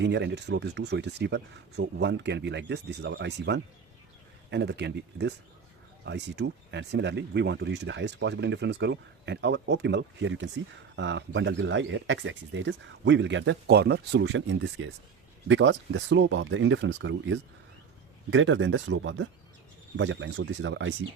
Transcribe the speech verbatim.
linear and its slope is two, so it is steeper. So one can be like this. This is our I C one. Another can be this, I C two, and similarly we want to reach to the highest possible indifference curve, and our optimal, here you can see, uh, bundle will lie at x-axis. That is, we will get the corner solution in this case, because the slope of the indifference curve is greater than the slope of the budget line. So this is our I C